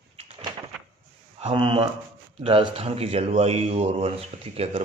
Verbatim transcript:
हम राजस्थान की जलवायु और वनस्पति के अगर